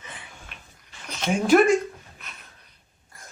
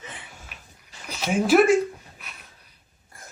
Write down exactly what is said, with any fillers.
Enjoy.